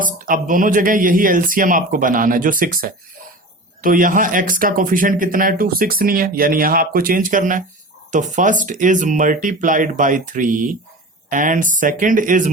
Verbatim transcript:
अब दोनों जगह यही एलसीएम आपको बनाना है जो सिक्स है। तो यहाँ x का कोफिशिएंट कितना है, टू, सिक्स नहीं है, यानी यहाँ आपको चेंज करना है। तो first is multiplied by three and second is